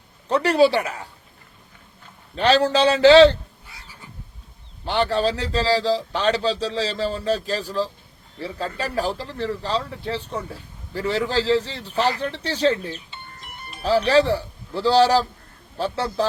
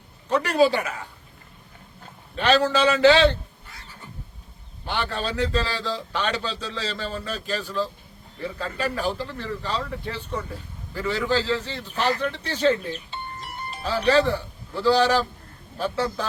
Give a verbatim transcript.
కొట్టికి పోతాడా? న్యాయం ఉండాలండి. మాకు అవన్నీ తెలియదు. తాడిపత్రిలో ఏమేమి ఉన్నాయో కేసులో మీరు కట్టండి, అవతల మీరు కావాలంటే చేసుకోండి. మీరు వెరిఫై చేసి ఇది ఫాల్స్ అంటే తీసేయండి. లేదు, బుధవారం మొత్తం